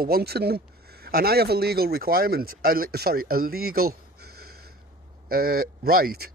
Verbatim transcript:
wanting them, and I have a legal requirement, a, sorry, a legal uh, right